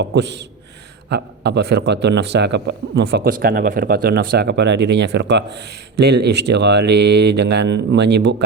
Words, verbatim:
fokus apa firqatun nafsah memfokuskan apa firqatun nafsah kepada dirinya firqah lil ishtighali dengan menyibukkan